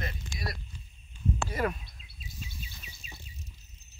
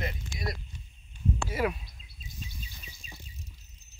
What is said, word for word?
Get him. Get him.